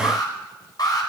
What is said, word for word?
(no speech)